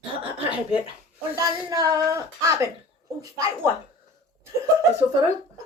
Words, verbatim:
Fett. Und dann äh, Abend um zwei Uhr. Das ist so verrückt.